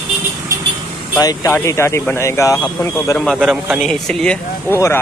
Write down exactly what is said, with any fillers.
भाई टाटी टाटी बनाएगा, अपन को गर्मा गर्म खानी है इसलिए। और